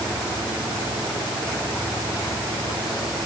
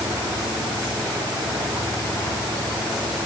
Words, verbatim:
(no speech)